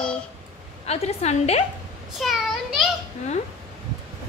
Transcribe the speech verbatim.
ଆଉ ଥରେ Sunday Sunday ହଁ